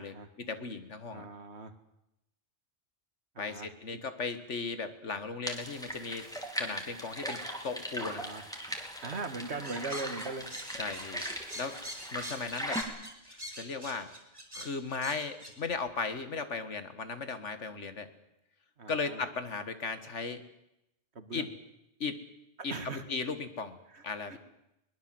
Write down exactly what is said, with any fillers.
เลย มีแต่ผู้หญิงทั้งห้องออะ า อไปะฮเสร็ะ จทีนี้ก็ไปตีแบบหลังโรงเรียนนะพี่ มันจะมีสนามเปตงปองที่เป็นโต๊ะปูนอะ อา อา เหมือนกัน เหมือนกันเลย เหมือนกันเลย ใช่พี่ แล้วเหมือนสมัยนั้นแบบ จะเรียกว่า คือไม้ไม่ได้เอาไปพี่ ไม่ได้เอาไปโรงเรียนอะ วันนั้นไม่ได้เอาไม้ไปโรงเรียนด้วย อก็เลยตัดา ปัญหาโดยการใช้ กระเบืออิง ฐ อิฐ อิฐเอาไปตีลูกปิงปอง อะไร